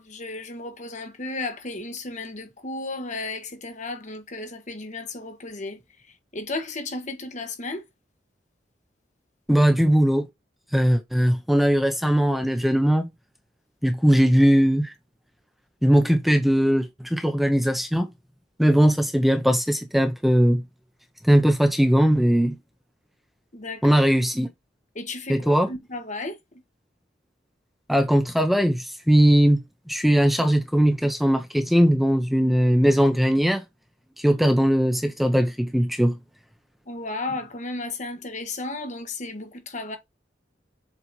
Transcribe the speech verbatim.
Je, je me repose un peu après une semaine de cours, euh, et cetera. Donc euh, ça fait du bien de se reposer. Et toi, qu'est-ce que tu as fait toute la semaine? Bah, du boulot. Euh, euh, on a eu récemment un événement. Du coup, j'ai dû m'occuper de toute l'organisation. Mais bon, ça s'est bien passé. C'était un peu, c'était un peu fatigant, mais on a D'accord. réussi. Et tu fais Et quoi toi? comme travail? Ah, comme travail, je suis, je suis un chargé de communication marketing dans une euh, maison grainière qui opère dans le secteur d'agriculture. Waouh, quand même assez intéressant. Donc c'est beaucoup de travail.